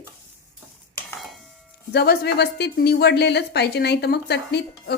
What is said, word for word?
जवस व्यवस्थित निवडलेलंच पाहिजे, नाही तर मग चटणीत